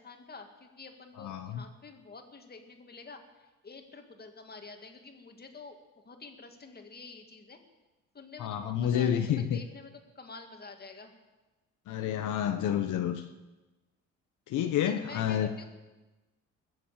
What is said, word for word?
राजस्थान का, क्योंकि अपन को हाँ। यहाँ पे भी बहुत कुछ देखने को मिलेगा। एक ट्रिप उधर का मार आते हैं, क्योंकि मुझे तो बहुत ही इंटरेस्टिंग लग रही है ये चीजें। सुनने में तो हाँ बहुत मजा मुझे आ रहा है, पर भी। देखने में तो कमाल मजा आ जाएगा। अरे हाँ जरूर जरूर। ठीक है। फिर मैं क्या आ, करती हूँ,